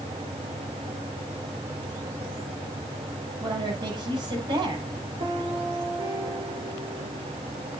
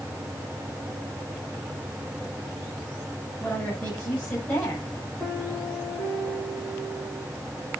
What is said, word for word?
What on earth makes you sit there?